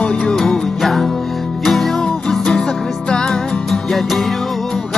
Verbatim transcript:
Я вірю в Ісуса Христа, я вірю